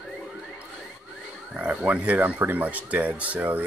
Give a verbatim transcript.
Alright, one hit, I'm pretty much dead, so